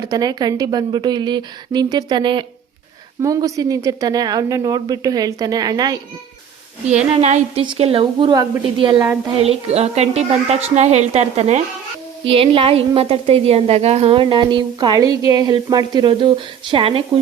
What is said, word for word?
ಬರ್ತಾನೆ. ಕಂಠಿ ಬಂದ್ಬಿಟ್ಟು ಇಲ್ಲಿ ನಿಂತಿರ್ತಾನೆ, ಮುಂಗುಸಿ ನಿಂತಿರ್ತಾನೆ. ಅವನ್ನ ನೋಡ್ಬಿಟ್ಟು ಹೇಳ್ತಾನೆ, ಅಣ್ಣ ಏನಣ್ಣ ಇತ್ತೀಚೆಗೆ ಲವ್ ಗುರು ಆಗ್ಬಿಟ್ಟಿದೆಯಲ್ಲ ಅಂತ ಹೇಳಿ ಕಂಠಿ ಬಂದ ತಕ್ಷಣ ಹೇಳ್ತಾ ಇರ್ತಾನೆ. ಏನ್ಲಾ ಹಿಂಗೆ ಮಾತಾಡ್ತಾ ಇದೀಯ ಅಂದಾಗ, ಹಾಂ ಅಣ್ಣ ನೀವು ಕಾಳಿಗೆ ಹೆಲ್ಪ್ ಮಾಡ್ತಿರೋದು ಶಾನೆ ಖುಷಿ